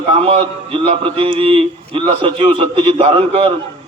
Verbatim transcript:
कामत, जिल्हा प्रतिनिधी, जिल्हा सचिव सत्यजित धारणकर,